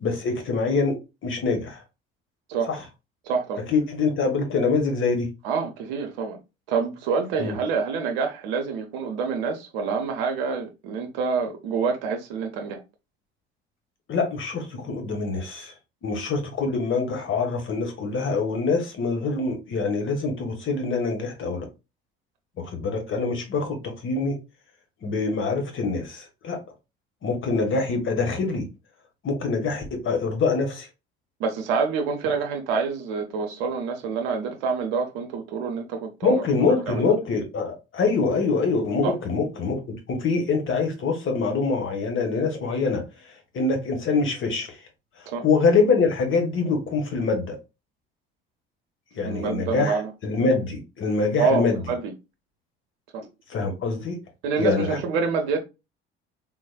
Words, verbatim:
بس اجتماعيًا مش ناجح، صح، صح؟ صح طبعًا. أكيد أنت قابلت نماذج زي دي. آه، كتير طبعًا. طب سؤال تاني، إمم. هل هل النجاح لازم يكون قدّام الناس والّا أهم حاجة إن أنت جواك تحس إن أنت نجحت؟ لأ، مش شرط يكون قدّام الناس، مش شرط كل أمّا أنجح أعرّف الناس كلّها أو الناس من غير م يعني لازم تبُص لي إن أنا نجحت أو لأ، واخد بالك؟ أنا مش باخد تقييمي بمعرفة الناس، لأ، ممكن نجاحي يبقى داخلي، ممكن نجاحي يبقى إرضاء نفسي. بس ساعات بيكون في نجاح أنت عايز توصّله للناس اللي أنا قدرت أعمل دوّة وأنتم بتقولوا إن أنت كنت عمرك ممكن، ما قدرت ممكن، تعمل ده، ممكن أ أيوه، أيوه، أيوه، صح؟ ممكن، ممكن، ممكن تكون في أنت عايز توصّل معلومة معيّنة لناس معيّنة، إنّك إنسان مش فاشل، صح. وغالبًا الحاجات دي بتكون في المادة، يعني المادة النجاح بمعنى المادي، النجاح آه، المادي، المادي، صح. فاهم قصدي؟ إن الناس مش يعني هتشوف غير الماديات.